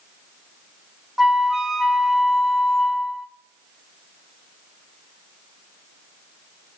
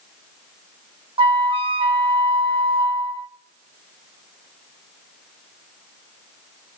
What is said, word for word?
(no speech)